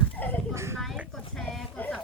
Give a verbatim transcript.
กดไลค์กดแชร์กด